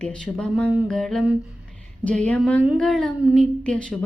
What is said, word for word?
నిత్య శుభమంగళం జయ మంగళం నిత్య శుభ